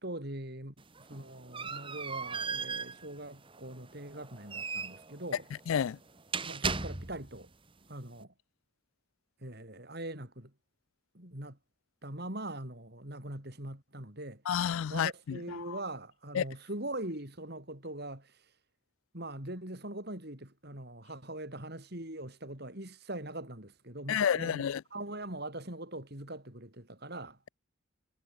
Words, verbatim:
当時その孫は、えー小学校の低学年だったんですけど、ええ、まあ、そこからピタリとあの、えー会えなくなったままあの亡くなってしまったので、ああ、はい。私はあえ、のすごいそのことが、まあ、全然そのことについてあの母親と話をしたことは一切なかったんですけど、えもともとえ、母親も私のことを気遣ってくれてたから、